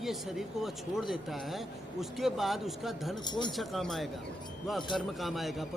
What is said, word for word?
ये शरीर को वह छोड़ देता है, उसके बाद उसका धन कौन सा काम आएगा? वह कर्म काम आएगा।